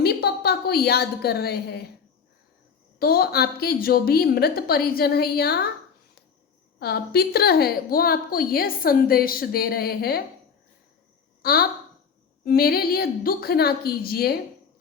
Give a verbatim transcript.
mummy papa को याद कर रहे हैं, तो आपके जो भी मृत परिजन है या पितृ है वो आपको यह संदेश दे रहे हैं, आप मेरे लिए दुख ना कीजिए,